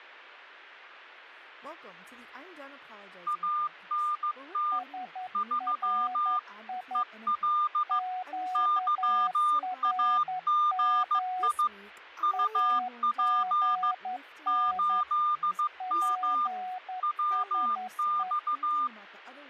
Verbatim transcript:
Welcome to the I'm Done Apologizing podcast, where we're creating a community of women who advocate and empower. I'm Michelle, and I'm so glad you're joining me. This week, I am going to talk about lifting as you can, as recently I have found myself thinking about the other